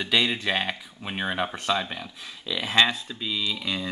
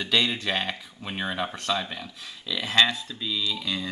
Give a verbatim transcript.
the data jack when you're in upper sideband. It has to be in